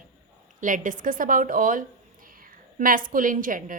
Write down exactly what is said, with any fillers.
Let's discuss about all masculine gender.